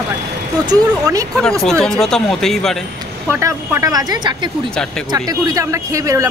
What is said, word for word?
প্রচুর অনেকক্ষণ বসতে হয়েছে। প্রথম প্রথম হতেই পারে। কটা কটা বাজে? চারটে কুড়ি। চারটে কুড়িতে আমরা খেয়ে বেরোলাম।